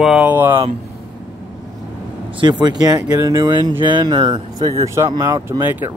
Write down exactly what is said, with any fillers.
Well, um, see if we can't get a new engine or figure something out to make it